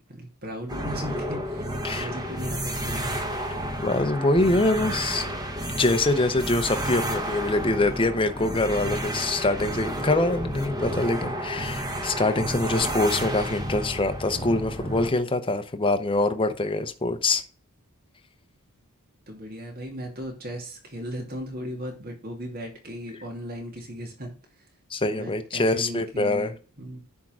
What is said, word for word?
Proud बस वही है। बस जैसे जैसे जो सबकी अपनी एबिलिटी रहती है, मेरे को घर वालों को स्टार्टिंग से घर वालों को नहीं पता, लेकिन स्टार्टिंग से मुझे स्पोर्ट्स में काफ़ी इंटरेस्ट रहा था। स्कूल में फुटबॉल खेलता था, फिर बाद में और बढ़ते गए स्पोर्ट्स। तो बढ़िया है भाई। मैं तो चेस खेल लेता हूँ थोड़ी बहुत, बट वो भी बैठ के ही ऑनलाइन किसी के साथ। सही है भाई, चेस भी ऐसे नहीं प्यार है। कि